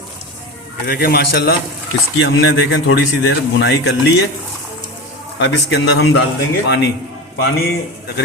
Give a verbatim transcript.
ये देखिए माशाल्लाह इसकी हमने देखें थोड़ी सी देर भुनाई कर ली है। अब इसके अंदर हम डाल देंगे पानी पानी